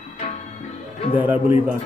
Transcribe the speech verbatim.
That I believe I